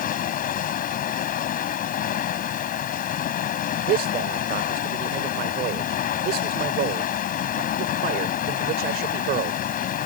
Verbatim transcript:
This, then, I thought, was to be the end of my voyage. This was my goal, the fire into which I should be hurled.